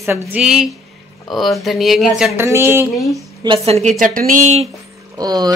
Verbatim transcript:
सब्जी और धनिया की चटनी, लहसुन की चटनी और